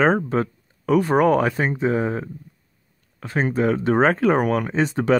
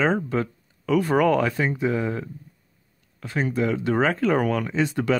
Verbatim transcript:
But overall, I think the I think the the regular one is the better